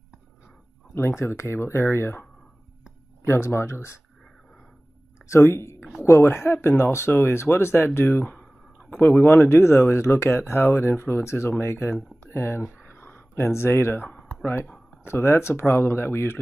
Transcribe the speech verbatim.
length of the cable, area, Young's modulus. So well, what happened also is, what does that do? What we want to do though is look at how it influences omega and and, and zeta, right? So that's a problem that we usually